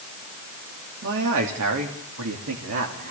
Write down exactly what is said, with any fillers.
Aye, aye, Harry. What do you think of that, man?